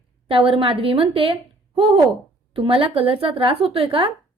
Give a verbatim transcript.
त्यावर माधवी म्हणते, हो हो, तुम्हाला कलरचा त्रास होतोय का?